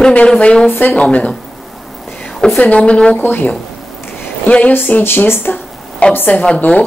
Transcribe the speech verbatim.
Primeiro veio um fenômeno. O fenômeno ocorreu. E aí o cientista, observador,